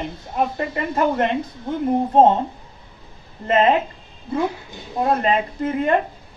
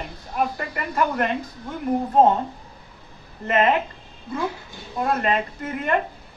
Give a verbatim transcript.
After ten thousand, we move on lakh group or a lakh period